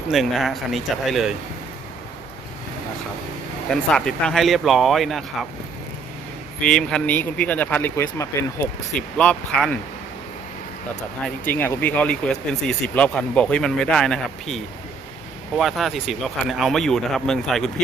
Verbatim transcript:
หนึ่งนะฮะคันนี้จัดให้เลยนะครับกันศาสตร์ติดตั้งให้เรียบร้อยนะครับฟิล์มคันนี้คุณพี่กัญญาพัฒน์รีเควสต์มาเป็นหกสิบรอบคันเราจัดให้จริงๆอ่ะคุณพี่เขารีเควสต์เป็นสี่สิบรอบคันบอกให้มันไม่ได้นะครับพี่เพราะว่าถ้าสี่สิบรอบคันเนี่ยเอาไม่อยู่นะครับเมืองไทยคุณพี่